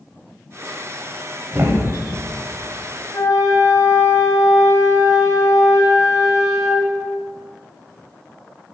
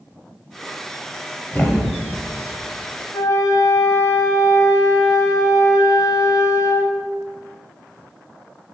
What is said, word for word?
(no speech)